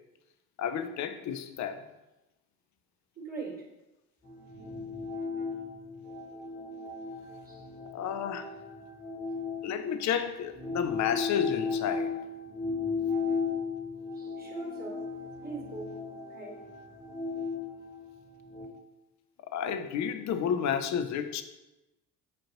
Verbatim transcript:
I will take this step. Great. Uh, Let me check the message inside. Sure, sir. Please go ahead. I read the whole message. It's